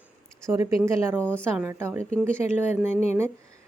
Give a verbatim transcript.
Sorry pink അല്ല, റോസാണ് കേട്ടോ. ഈ പിങ്ക് ഷെയ്ഡിൽ വരുന്നത് തന്നെയാണ്